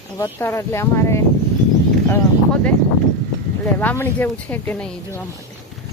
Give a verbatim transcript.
વતર એટલે અમારે ખોદે એટલે વાવણી જેવું છે કે નહીં જોવા માટે.